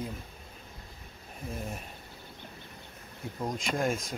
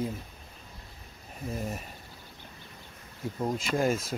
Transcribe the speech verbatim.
И получается,